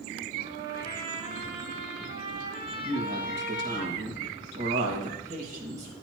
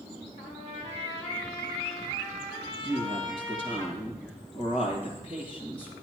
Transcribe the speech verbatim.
You have the time, or I the patience.